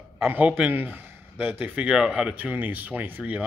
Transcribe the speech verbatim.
I'm hoping that they figure out how to tune these twenty-three and